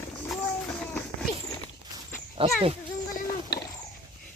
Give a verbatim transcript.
আস্তে